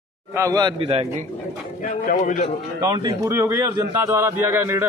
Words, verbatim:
क्या हुआ विधायक जी? क्या हुआ? काउंटिंग पूरी हो गई है और जनता द्वारा दिया गया निर्णय